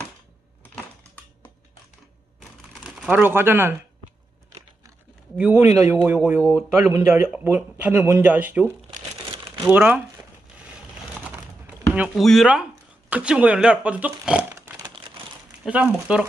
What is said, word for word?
바로 가자는 요거니다. 요거 요거 요거 다들 뭔지 알 뭐 다들 뭔지 아시죠? 이거랑 그냥 우유랑 같이 먹어요. 레알 빠져도 해서 한번 먹도록.